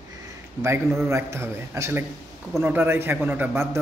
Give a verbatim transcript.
bike রাখতে হবে আসলে কোনোটা রাইখা কোনোটা বাদ